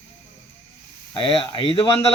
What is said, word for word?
ఐదు వందల